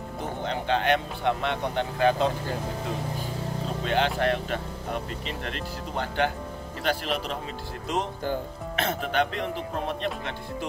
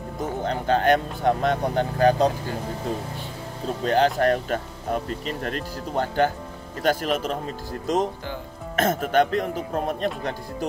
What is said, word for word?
untuk U M K M sama konten kreator Gunung grup W A saya udah uh, bikin, jadi di situ wadah kita silaturahmi di situ. Tetapi untuk promotnya bukan di situ,